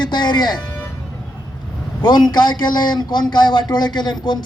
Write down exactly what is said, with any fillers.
तयारी आहे. कोण काय केलंय, कोण काय वाटोळे केले, कोण